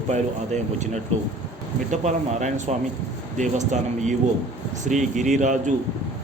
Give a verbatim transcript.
రూపాయలు ఆదాయం వచ్చినట్లు మిట్టపాలెం నారాయణ స్వామి దేవస్థానం ఈవో శ్రీ గిరిరాజు